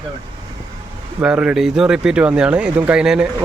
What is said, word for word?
വേറൊരു ഇതും റിപ്പീറ്റ് വന്നതാണ്. ഇതും കൈനേന്